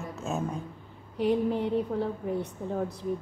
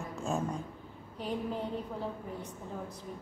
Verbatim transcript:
Amen. Hail Mary, full of grace, the Lord is with you.